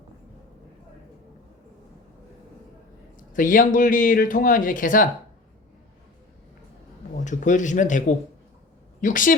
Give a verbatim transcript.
그래서 이항분리를 통한 이제 계산 뭐 좀 보여주시면 되고 육십